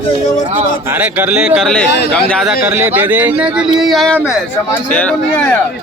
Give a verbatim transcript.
अरे कर ले कर ले, कम ज्यादा कर ले, दे दे। के लिए ही आया मैं, सामान को नहीं आया।